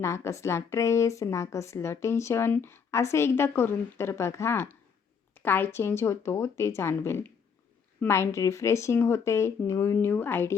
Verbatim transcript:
ना कसला ट्रेस, ना कसलं टेन्शन. असं एकदा करून तर बघा, काय चेंज होतो ते जाणवेल. माइंड रिफ्रेशिंग होते, न्यू न्यू आयडिया